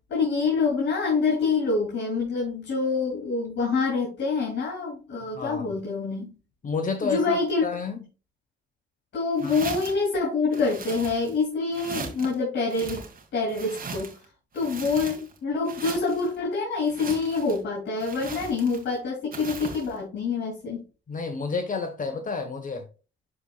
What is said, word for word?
पर ये लोग ना अंदर के ही लोग हैं, मतलब जो वहां रहते हैं ना, अ, क्या हाँ, बोलते हैं उन्हें, मुझे तो जो ऐसा भाई के, लगता है। तो वो हाँ, इन्हें सपोर्ट करते हैं, इसलिए मतलब टेरर टेररिस्ट को, तो वो लोग जो सपोर्ट करते हैं ना, इसलिए ये हो पाता है, वरना नहीं हो पाता। सिक्योरिटी की बात नहीं है वैसे। नहीं, मुझे क्या लगता है पता है मुझे,